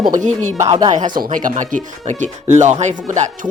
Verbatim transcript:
บอกเมื่อกี้รีบาวได้ฮะส่งให้กับมากิมากิรอให้ฟุกุดะ